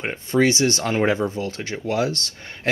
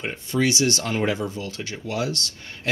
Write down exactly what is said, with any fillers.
but it freezes on whatever voltage it was. And